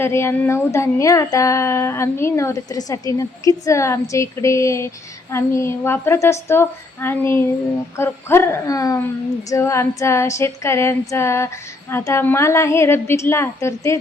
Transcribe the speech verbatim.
तर या नऊ धान्य आता आम्ही नवरात्रीसाठी नक्कीच आमच्या इकडे आम्ही वापरत असतो आणि खरोखर जो आमचा शेतकऱ्यांचा आता माल आहे रब्बीतला तर ते